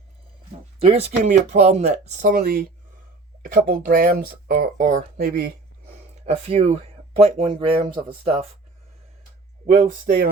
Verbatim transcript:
They're just giving me a problem that some of the, a couple grams or, or maybe a few zero point one grams of the stuff will stay on